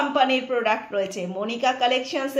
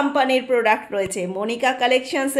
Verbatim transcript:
কোম্পানির প্রোডাক্ট রয়েছে। মনিকা কালেকশনস